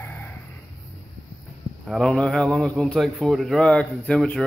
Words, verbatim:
I don't know how long it's going to take for it to dry because the temperature